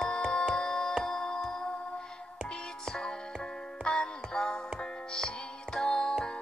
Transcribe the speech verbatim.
(no speech)